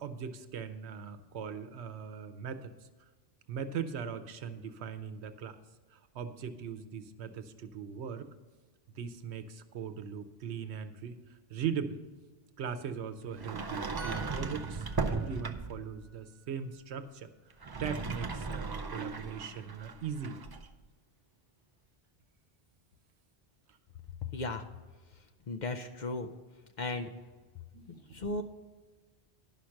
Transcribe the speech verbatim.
objects can uh, call uh, methods. Methods are actions defined in the class. Objects use these methods to do work. This makes code look clean and re readable. Classes also help you define projects. Everyone follows the same structure. That makes uh, collaboration uh, easy. Yeah, that's true. And so